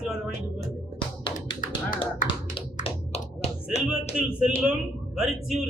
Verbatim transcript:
செல்வத்தில் செல்வம் வரிச்சியூர்